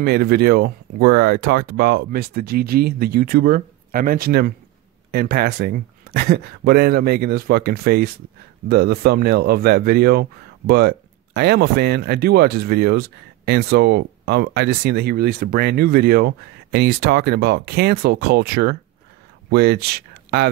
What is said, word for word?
Made a video where I talked about Mister G G, the YouTuber. I mentioned him in passing, but I ended up making this fucking face the the thumbnail of that video. But I am a fan. I do watch his videos, and so um, I just seen that he released a brand new video, and he's talking about cancel culture, which